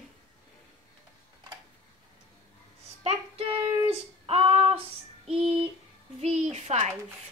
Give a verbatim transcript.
Spectres R E V five.